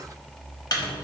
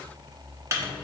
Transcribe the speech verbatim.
(no speech)